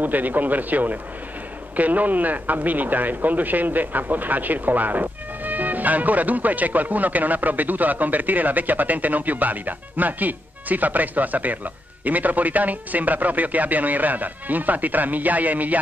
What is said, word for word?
di conversione che non abilita il conducente a, a circolare. Ancora dunque c'è qualcuno che non ha provveduto a convertire la vecchia patente non più valida. Ma chi? Si fa presto a saperlo. I metropolitani sembra proprio che abbiano il radar. Infatti tra migliaia e migliaia